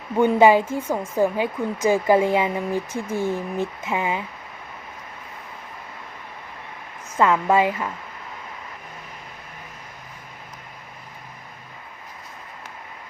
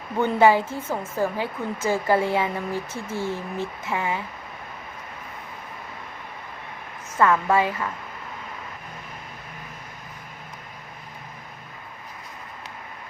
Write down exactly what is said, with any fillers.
บุญใดที่ส่งเสริมให้คุณเจอกัลยาณมิตรที่ดีมิตรแท้สามใบค่ะ